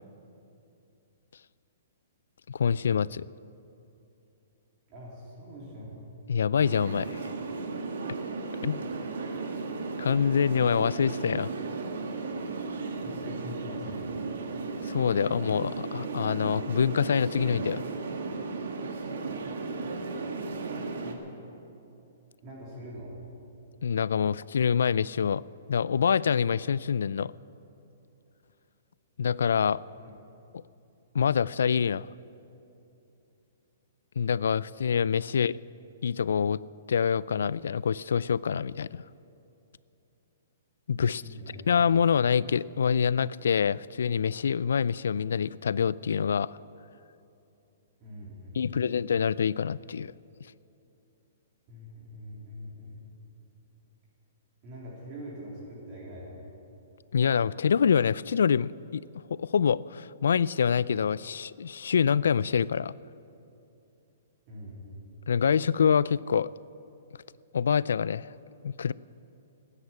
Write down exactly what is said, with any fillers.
今週末。あ、そうじゃん。やばいじゃん、お前。完全にお前忘れてたよ。忘れてんじゃん、それ。そうだよ、もう、ああの、文化祭の次の日だよ。なんかするの？なんかもう普通にうまい飯を。だからおばあちゃんが今一緒に住んでんの。だから、おまだ二人いるよ。だから普通に飯いいとこおごってあげようかな、みたいな。ご馳走しようかな、みたいな。物質的なものはないけど、はやんなくて、普通に飯、うまい飯をみんなで食べようっていうのが、うんうん。いいプレゼントになるといいかなっていう。うんうんうんうん。なんか手料理とか作ってあげないの？いや、でも手料理はね、普通のよりいほ、ほぼ毎日ではないけど、し週何回もしてるから。うん。外食は結構、おばあちゃんがね、くる